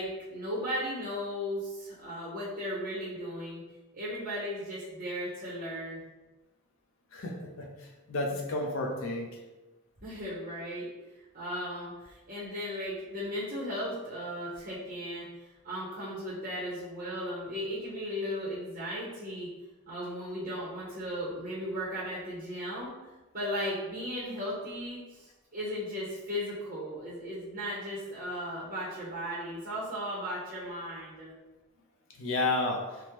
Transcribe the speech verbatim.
Like nobody knows uh, what they're really doing. Everybody's just there to learn. That's comforting. Right? Um, and then like the mental health uh check-in um comes with that as well. Um, it, it can be a little anxiety um when we don't want to maybe work out at the gym, but like being healthy isn't just physical. It's, it's not just uh about your body. It's also about your mind. Yeah.